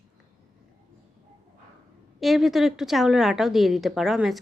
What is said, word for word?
এর ভিতরে একটু চাউলের আটাও দিয়ে দিতে পারো। আমি